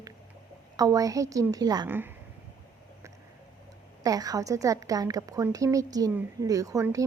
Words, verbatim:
เอาไว้ให้กินทีหลังแต่เขาจะจัดการกับคนที่ไม่กินหรือคนที่